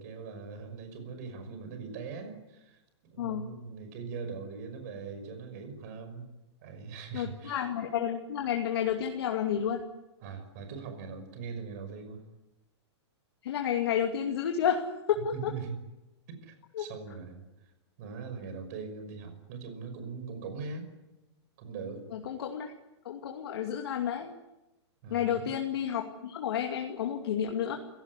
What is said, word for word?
kêu là hôm nay Trung nó đi học nhưng mà nó bị té. Ừ. Thì kêu dơ đồ để nó về cho nó nghỉ một hôm. Vậy. Rồi, là ngày, ngày, ngày đầu tiên đi học là nghỉ luôn. À, là Trung học ngày đầu, nghe từ ngày đầu tiên luôn. Thế là ngày ngày đầu tiên giữ chưa? Xong rồi. Đó là ngày đầu tiên em đi học, nói chung nó cũng cũng cũng ha, cũng được. Rồi cũng cũng đấy, cũng cũng gọi là giữ gian đấy. À. Ngày đầu tiên đi học nữa của em em có một kỷ niệm nữa.